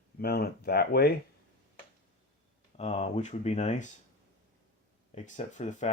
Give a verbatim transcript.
mount it that way, uh, which would be nice, except for the fact